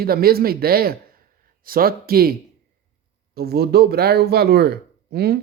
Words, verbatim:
da mesma ideia, só que eu vou dobrar o valor. um